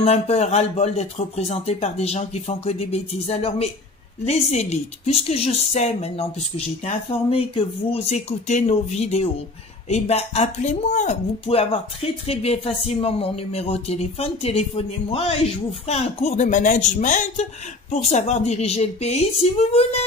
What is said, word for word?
On a un peu ras-le-bol d'être représenté par des gens qui font que des bêtises. Alors, mais les élites, puisque je sais maintenant, puisque j'ai été informée que vous écoutez nos vidéos, eh ben, appelez-moi. Vous pouvez avoir très très bien facilement mon numéro de téléphone, téléphonez-moi et je vous ferai un cours de management pour savoir diriger le pays si vous voulez.